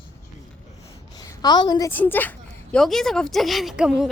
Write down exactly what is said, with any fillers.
아 근데 진짜 여기서 갑자기 하니까 뭔가